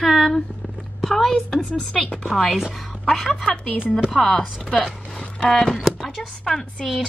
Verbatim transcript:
ham pies and some steak pies. I have had these in the past, but um, I just fancied